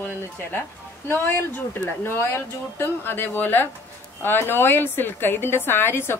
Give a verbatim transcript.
Noel ജൂട്ടില്ല Noel ജൂട്ടും അതേപോലെ Noel silk ഇതിന്റെ സാരീസ്